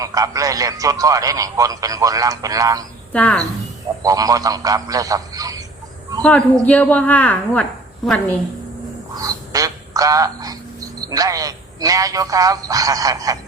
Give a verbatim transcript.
กลับเลยเลขชุดพ่อได้นี่บนเป็นบนล่างเป็นล่างจ้าผมบ่ต้องกลับเลยครับพ่อถูกเยอะบ่ค่ะงวดงวดนี้ตึกก็ได้แน่อยู่ครับ